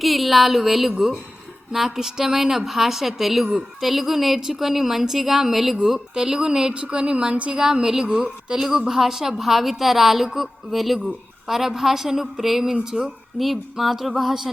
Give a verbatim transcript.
ఇంటికి ఇల్లాలు వెలుగు, నాకిష్టమైన భాష తెలుగు. తెలుగు నేర్చుకొని మంచిగా మెలుగు, తెలుగు నేర్చుకొని మంచిగా మెలుగు. తెలుగు భాష భావితరాలకు వెలుగు. పరభాషను ప్రేమించు, నీ మాతృభాష